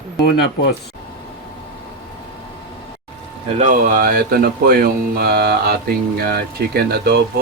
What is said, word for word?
Muna po. Hello, uh, ito na po yung uh, ating uh, chicken adobo.